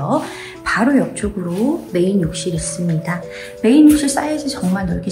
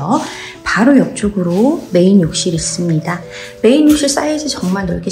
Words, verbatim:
바로 옆쪽으로 메인 욕실이 있습니다. 메인 욕실 사이즈 정말 넓게